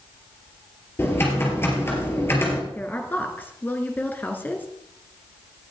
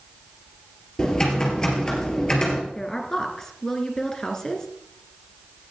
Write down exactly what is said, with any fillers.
There are blocks. Will you build houses?